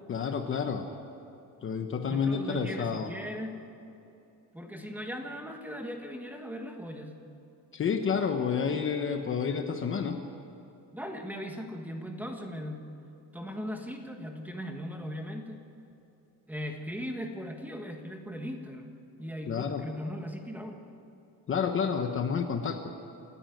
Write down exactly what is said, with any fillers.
Claro, claro. Estoy totalmente Entonces, mire, si interesado. quieres, porque si no ya nada más quedaría que vinieras a ver las joyas. Sí, claro, voy a ir, eh, puedo ir esta semana. Dale, me avisas con tiempo entonces, me tomas una cita, ya tú tienes el número obviamente. Eh, escribes por aquí o me escribes por el Instagram. Y ahí Claro, concretamos la cita y la hora. claro, claro, estamos en contacto.